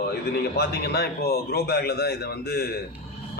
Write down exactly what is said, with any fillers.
இது நீங்கள் பார்த்தீங்கன்னா இப்போது க்ரோ பேக்கில் தான் இதை வந்து